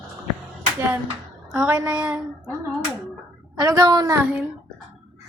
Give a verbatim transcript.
Yan. Okay na yan. Ano? Ano gang unahin?